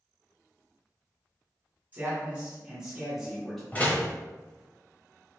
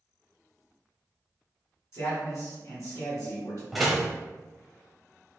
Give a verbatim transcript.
Sadness and Skaggsy were together.